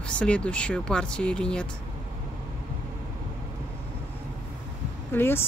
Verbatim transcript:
в следующую партию или нет. Лес.